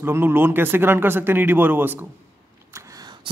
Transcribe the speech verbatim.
तो हम लोग लोन कैसे ग्रांट कर सकते हैं नीडी बोरोवर्स को?